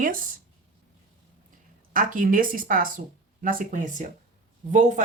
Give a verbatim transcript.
aqui nesse espaço, na sequência, vou fazer